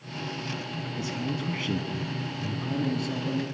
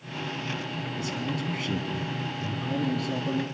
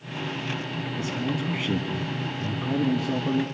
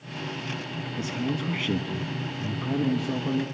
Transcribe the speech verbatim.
His hands were shaking, and he caught himself on the